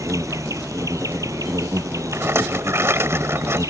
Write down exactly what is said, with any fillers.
(no speech)